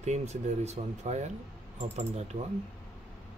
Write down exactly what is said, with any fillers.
Themes, there is one file, open that one.